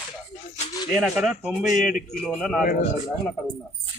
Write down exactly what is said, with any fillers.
నేను అక్కడ తొంభై ఏడు కిలోల నాలుగు వందల గ్రాములు అక్కడ ఉన్నా.